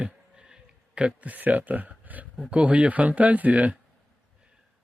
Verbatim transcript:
Как-то свято. У кого є фантазія,